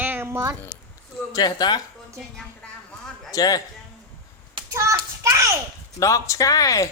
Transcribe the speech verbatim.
món chè ta chè chè dog sky